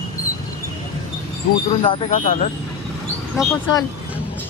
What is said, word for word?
तू उतरून जाते का चालत? नको चल.